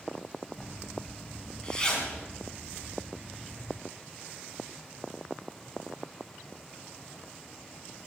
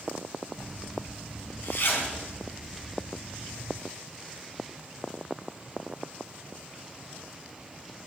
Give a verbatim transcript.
(no speech)